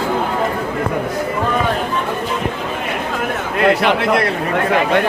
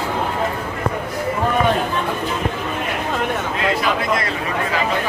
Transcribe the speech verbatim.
সামনে গেলেন